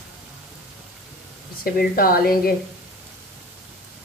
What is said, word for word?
इसे भी उल्टा लेंगे।